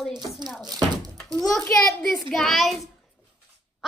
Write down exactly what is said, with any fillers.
Smell it. Look at this, guys.